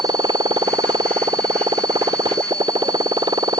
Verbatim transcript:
(no speech)